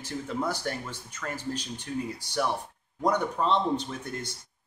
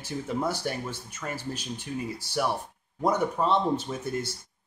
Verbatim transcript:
to with the Mustang was the transmission tuning itself. One of the problems with it is